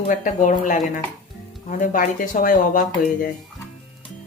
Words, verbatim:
খুব একটা গরম লাগে না। আমাদের বাড়িতে সবাই অবাক হয়ে যায়